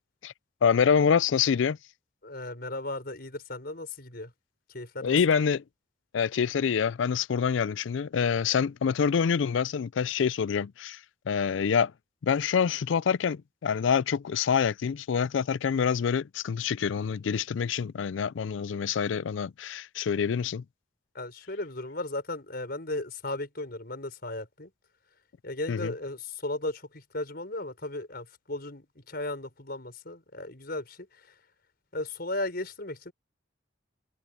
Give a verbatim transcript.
Aa, merhaba Murat, nasıl gidiyor? Ee, merhaba Arda, iyidir senden nasıl gidiyor? Keyifler İyi nasıl? ben de e, keyifler iyi ya. Ben de spordan geldim şimdi. E, sen amatörde oynuyordun. Ben sana birkaç şey soracağım. E, ya ben şu an şutu atarken yani daha çok sağ ayaklıyım. Sol ayakla atarken biraz böyle sıkıntı çekiyorum. Onu geliştirmek için hani ne yapmam lazım vesaire bana söyleyebilir misin? Yani şöyle bir durum var. Zaten e, ben de sağ bekte oynuyorum. Ben de sağ ayaklıyım. Ya Hı hı. genellikle e, sola da çok ihtiyacım olmuyor ama tabii yani futbolcunun iki ayağını da kullanması e, güzel bir şey. E, sol ayağı geliştirmek için